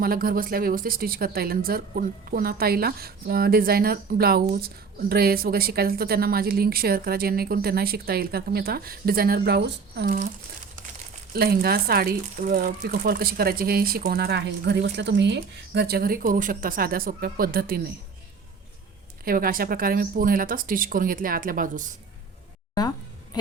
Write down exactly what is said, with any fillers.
मला घर बसल्या व्यवस्थित स्टिच करता येईल. आणि जर कोण कोणा ताईला डिझायनर ब्लाऊज ड्रेस वगैरे शिकायचं असेल तर त्यांना माझी लिंक शेअर करा, जेणेकरून त्यांना शिकता येईल. कारण मी आता designer blouse lehenga sari pico fall कशी करायची हे शिकवणार आहे. घरी बसल्या तुम्ही हे घरच्या घरी करू शकता साध्या सोप्या पद्धतीने. हे बघा अशा प्रकारे मी पूर्ण ह्याला आता स्टिच करून घेतले आतल्या बाजूस.